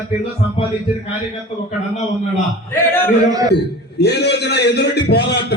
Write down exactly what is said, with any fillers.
సంపాదించిన కార్యకర్త ఒకడన్నా ఉన్నాడా? ఏ రోజున ఎదురుటి పోరాటం